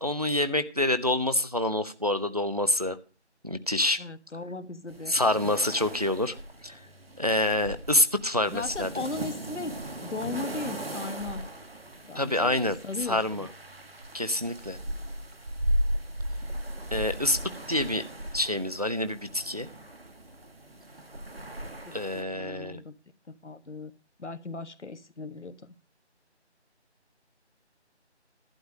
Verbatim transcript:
Onun yemekleri, dolması falan, of bu arada dolması müthiş. Evet, dolma bizde de. Sarması çok iyi olur. Ee, ıspıt var Zaten mesela. onun ismi dolma değil, sarma. Tabii Sarma aynen sarıyor. sarma. Kesinlikle. Ee, ıspıt diye bir şeyimiz var, yine bir bitki. Hiç Ee, bilmiyorum. İlk defa duyuyorum. Belki başka isimle biliyordum.